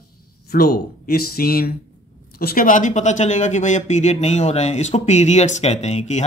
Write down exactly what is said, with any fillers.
Flow is seen. उसके बाद ही पता चलेगा कि भाई अब पीरियड नहीं हो रहे हैं। इसको पीरियड्स कहते हैं कि